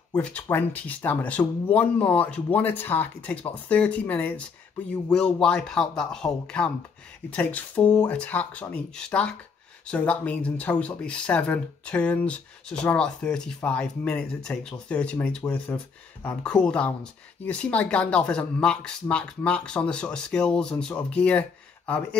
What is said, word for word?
with twenty stamina. So one march, one attack, it takes about thirty minutes, but you will wipe out that whole camp. It takes four attacks on each stack. So that means in total it'll be seven turns. So it's around about thirty-five minutes it takes, or thirty minutes worth of um, cooldowns. You can see my Gandalf isn't max, max, max on the sort of skills and sort of gear. Um, it